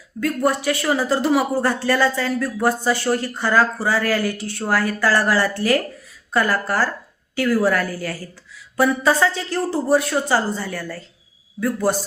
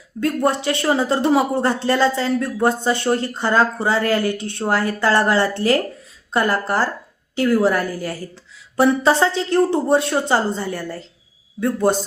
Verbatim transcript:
Big बॉसच्या शोनं तर धुमाकूळ घातलेलाच आहे. बिग बॉसचा शो ही खरा खुरा रियालिटी शो आहे. तळागाळातले कलाकार टी व्हीवर आलेले आहेत. पण तसाच एक यूट्यूबवर शो चालू झालेला आहे बिग बॉस.